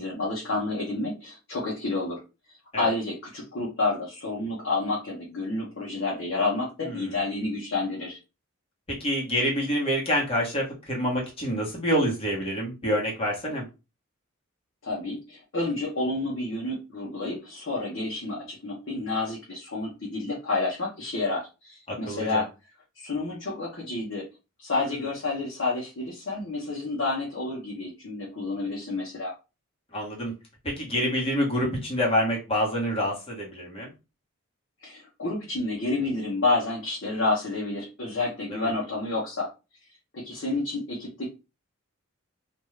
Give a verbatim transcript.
alışkanlığı edinmek çok etkili olur. Evet. Ayrıca küçük gruplarda sorumluluk almak ya da gönüllü projelerde yer almak da Hımm. liderliğini güçlendirir. Peki geri bildirim verirken karşı tarafı kırmamak için nasıl bir yol izleyebilirim? Bir örnek versene. Tabii. Önce olumlu bir yönü vurgulayıp sonra gelişime açık noktayı nazik ve somut bir dille paylaşmak işe yarar. Akıllıca. Mesela sunumun çok akıcıydı. Sadece görselleri sadeleştirirsen mesajın daha net olur gibi cümle kullanabilirsin mesela. Anladım. Peki geri bildirimi grup içinde vermek bazılarını rahatsız edebilir mi? Grup içinde geri bildirim bazen kişileri rahatsız edebilir. Özellikle Değil güven mi? ortamı yoksa. Peki senin için ekipte